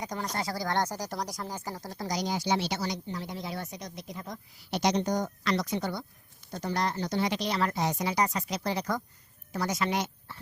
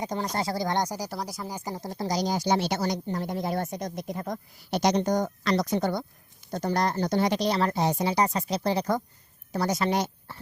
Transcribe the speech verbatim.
কেমন আছো? আশা করি ভালো আছো। তো তোমাদের সামনে আজকে নতুন নতুন গাড়ি নিয়ে আসলাম। এটা অনেক নামি দামি গাড়ি আছে, তো দেখতে থাকো। এটা কিন্তু আনবক্সিং করব। তো তোমরা নতুন হয়ে থাকলে আমার চ্যানেলটা সাবস্ক্রাইব করে রাখো। তোমাদের সামনে